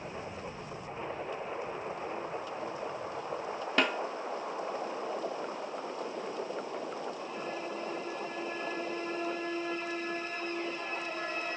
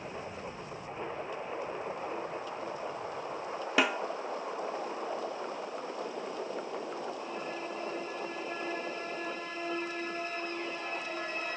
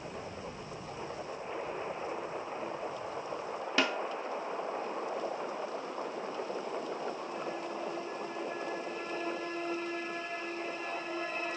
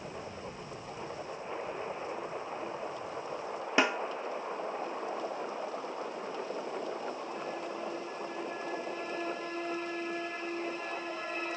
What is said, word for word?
(no speech)